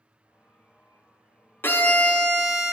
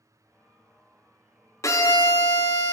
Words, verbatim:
(no speech)